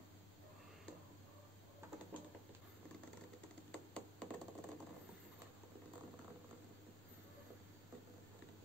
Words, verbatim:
(no speech)